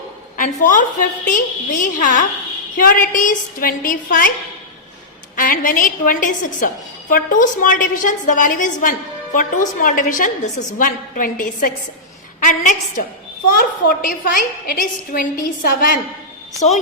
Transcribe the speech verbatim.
And for fifty we have, here it is twenty-five and when it twenty-six. For two small divisions the value is one. For two small division this is one, twenty-six. And next for forty-five it is twenty-seven. So